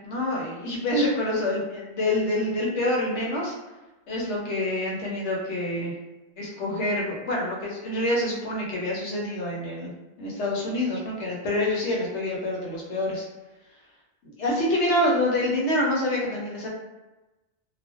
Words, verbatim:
¿no? Y ves recuerdos del, del, del, del peor al menos, es lo que han tenido que escoger, bueno, lo que en realidad se supone que había sucedido en el, en Estados Unidos, ¿no? Que, pero ellos sí han escogido el peor de los peores. Así que vieron lo del dinero, no sabía que también esa